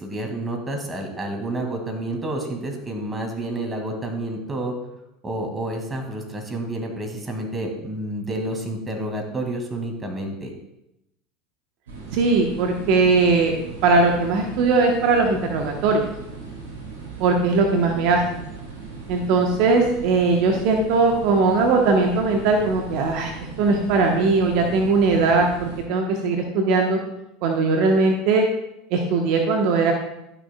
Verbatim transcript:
estudiar notas al algún agotamiento o sientes que más bien el agotamiento o o esa frustración viene precisamente, mm, de los interrogatorios únicamente? Sí, porque para lo que más estudio es para los interrogatorios, porque es lo que más me hace. Entonces, eh, yo siento como un agotamiento mental, como que, ay, esto no es para mí, o ya tengo una edad, ¿por qué tengo que seguir estudiando cuando yo realmente estudié cuando era